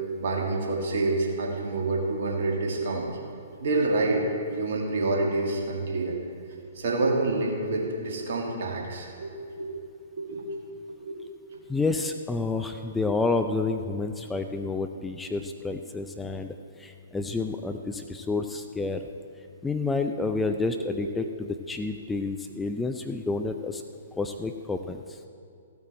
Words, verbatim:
bargain for sales and remove a two hundred discounts. They'll write human priorities unclear. Survival linked with discount tax. Yes, uh, they are observing humans fighting over t-shirts prices and assume Earth is resource scarce. Meanwhile, uh, we are just addicted to the cheap deals. Aliens will donate us cosmic coupons.